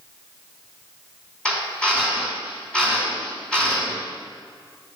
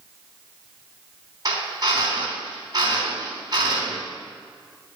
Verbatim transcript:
(no speech)